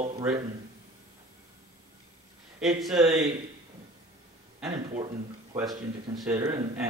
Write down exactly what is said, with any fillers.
written. It's a, an important question to consider, and, and